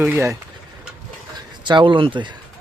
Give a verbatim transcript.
ইয়ে চাউল আনতে।